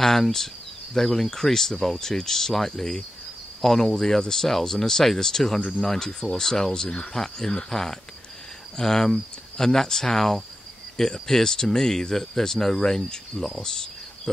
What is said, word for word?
and they will increase the voltage slightly on all the other cells. And as I say, there's two hundred ninety-four cells in the pack, in the pack. Um, and that's how it appears to me that there's no range loss.